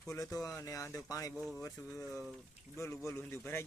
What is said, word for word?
ફૂલ હતો અને આ પાણી બહુ વર્ષ ડોલું બોલું ઊંધું ભરાઈ